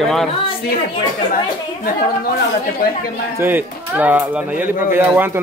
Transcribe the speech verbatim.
Quemar. Sí, se puede quemar. Mejor no, la te puedes quemar. Sí, la, la Nayeli porque ya aguanta.